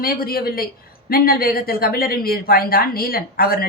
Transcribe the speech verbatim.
புரியவில்லை. மின்னல் வேகத்தில் கபிலரின் மீது பாய்ந்தான் நீலன். அவர்